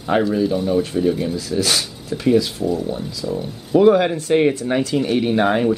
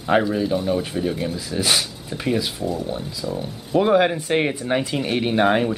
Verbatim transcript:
I really don't know which video game this is. It's a P S four one, so we'll go ahead and say it's a nineteen eighty-nine, which